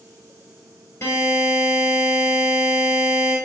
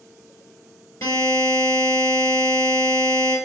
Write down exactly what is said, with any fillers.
(no speech)